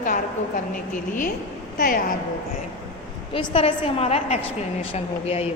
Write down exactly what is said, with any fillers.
कार्य को करने के लिए तैयार हो गए। तो इस तरह से हमारा एक्सप्लेनेशन हो गया ये।